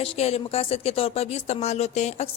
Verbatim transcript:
के लिए मकासद के तौर पर भी इस्तेमाल होते हैं।